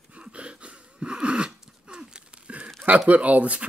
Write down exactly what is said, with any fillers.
I put all this